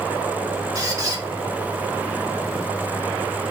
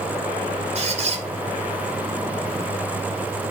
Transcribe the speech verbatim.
(no speech)